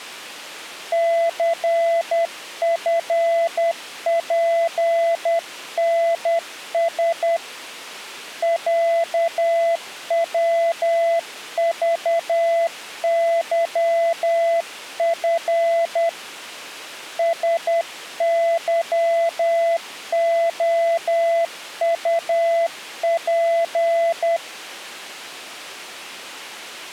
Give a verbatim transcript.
(no speech)